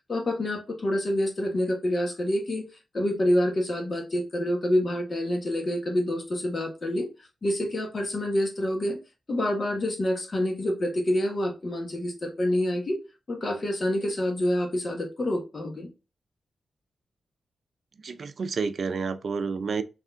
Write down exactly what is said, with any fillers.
तो आप अपने आप को थोड़ा-सा व्यस्त रखने का प्रयास करिए कि कभी परिवार के साथ बातचीत कर रहे हो, कभी बाहर टहलने चले गए, कभी दोस्तों से बात कर ली। जिससे कि आप हर समय व्यस्त रहोगे, तो बार-बार जो स्नैक्स खाने की जो प्रतिक्रिया है, वो आपके मानसिक स्तर पर नहीं आएगी और काफ़ी आसानी के साथ जो है आप इस आदत को रोक पाओगे। जी, बिल्कुल सही कह रहे हैं आप और मैं